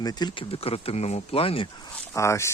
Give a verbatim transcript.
Не тільки в декоративному плані, а